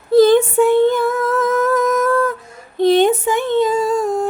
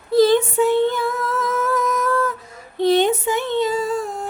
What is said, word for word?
యేసయ్యా యేసయ్యా